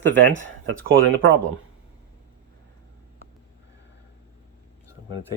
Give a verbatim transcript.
the vent that's causing the problem. So I'm going to take